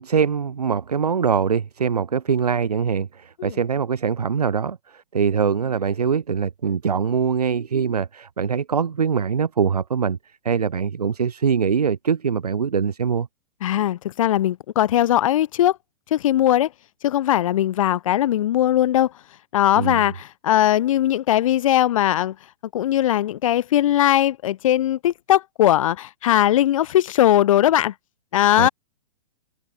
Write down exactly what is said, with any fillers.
Xem một cái món đồ đi, xem một cái phiên live chẳng hạn, bạn Ừm. xem thấy một cái sản phẩm nào đó, thì thường á là bạn sẽ quyết định là, ừm, chọn mua ngay khi mà bạn thấy có cái khuyến mãi nó phù hợp với mình, hay là bạn cũng sẽ suy nghĩ rồi trước khi mà bạn quyết định sẽ mua? À, thực ra là mình cũng có theo dõi trước, trước khi mua đấy, chứ không phải là mình vào cái là mình mua luôn đâu. Đó, và, Ừm. ờ, như những cái video mà ờ, cũng như là những cái phiên live ở trên TikTok của Hà Linh Official đồ đó bạn. Đó. À.